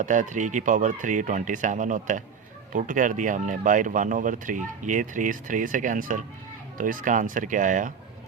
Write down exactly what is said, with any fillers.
पता है थ्री की पावर थ्री ट्वेंटी सेवन होता है, पुट कर दिया हमने बाय वन ओवर थ्री, ये थ्री थ्री से कैंसिल, तो इसका आंसर क्या आया